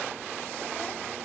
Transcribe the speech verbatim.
(no speech)